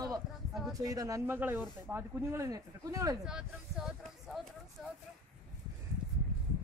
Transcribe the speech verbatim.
അത് ചെയ്ത നന്മകളെ ഓർത്ത് അത് കുഞ്ഞുങ്ങളെ നേരിട്ടെ കുഞ്ഞുങ്ങളെ